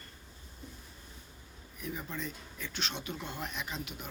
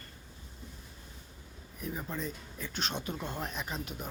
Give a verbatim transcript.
এই ব্যাপারে একটু সতর্ক হওয়া একান্ত দরকার।